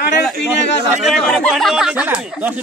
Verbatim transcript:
पीने का